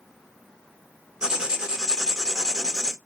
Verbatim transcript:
(no speech)